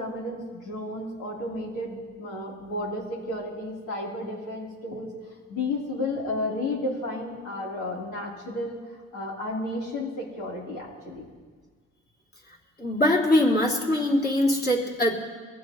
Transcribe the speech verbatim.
surveillance drones, automated uh, border security, cyber defense tools. These will uh, redefine our uh, natural, uh, our nation's security actually. But we must maintain strict uh,